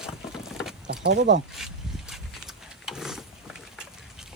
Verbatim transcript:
Hadi da.